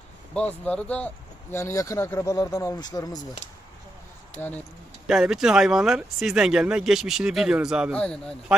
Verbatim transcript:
Bazıları da yani yakın akrabalardan almışlarımız var. Yani Yani bütün hayvanlar sizden gelme, geçmişini biliyorsunuz abi. Aynen aynen.